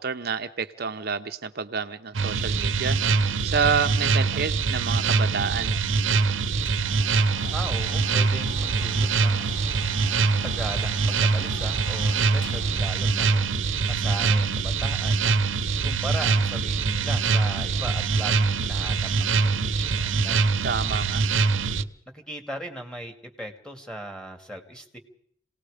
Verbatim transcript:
term na epekto ang labis na paggamit ng social media sa mental health ng mga kabataan? Ah, oo, puwedeng magdulot ng matagalang pagkabalisa o depresyon lalo na kung nasanay ang kabataan na kumpara ang sarili nila sa iba at laging hinahanap ang benepisyo online. Tama nga. Nakikita rin na may epekto sa self-esteem